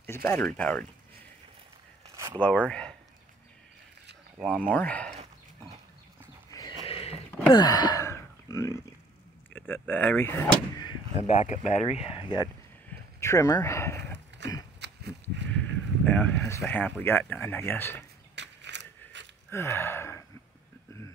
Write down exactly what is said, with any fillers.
is a battery powered blower, lawnmower. Got that battery, that backup battery. I got trimmer. Now, that's the half we got done, I guess.